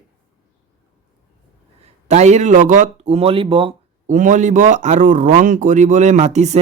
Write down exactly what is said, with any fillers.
তাইৰ লগত উমলিব উমলিব আৰু ৰং কৰিবলৈ মাতিছে